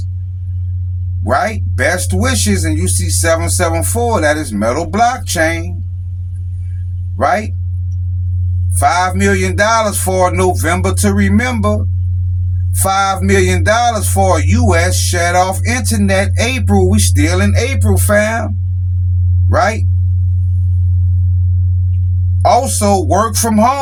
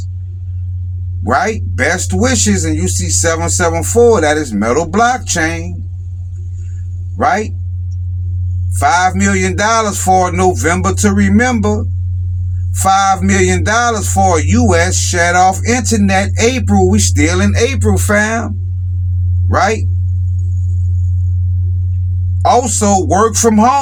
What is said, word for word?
right? Best wishes, and you see seven seven four, that is Metal Blockchain, right? Five million dollars for November to Remember. Five million dollars for U S shut off internet. April, we still in April, fam, right? Also, work from home.